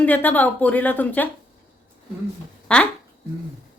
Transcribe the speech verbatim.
देता भाऊ पोरीला तुमच्या? हा